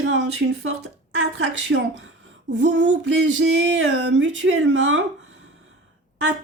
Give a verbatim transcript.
une forte attraction. Vous vous plaisez euh, mutuellement.